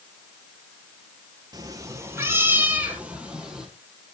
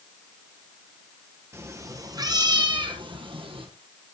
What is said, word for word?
(no speech)